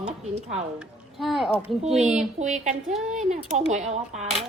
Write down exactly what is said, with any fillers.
มากินเข่าใช่ออกจริงๆคุยคุยกันเฉยนะพอหวยเอาตายแล้ว